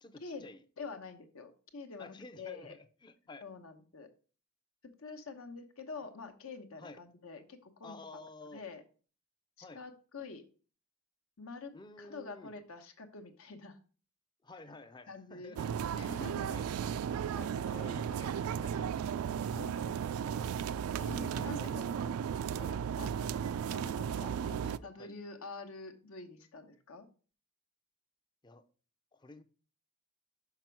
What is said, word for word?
ちょっとちっちゃ K い。ではないんですよ。K ではあ、なく軽じゃて、はい。そうなんです。普通車なんですけど、まあ K みたいなはい。感じで結構コンパクトああ、で、四はい。角い、丸、う角がーん。取れた四角みたいなはいはいはい。感じですね。はい。なんでその はい。ダブリューアールブイ にしたんですか？いや、これ